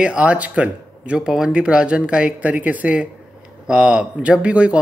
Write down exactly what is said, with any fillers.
आजकल जो पवनदीप राजन का एक तरीके से जब भी कोई